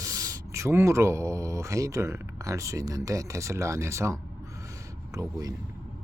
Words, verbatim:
줌으로 회의를 할 수 있는데 테슬라 안에서 로그인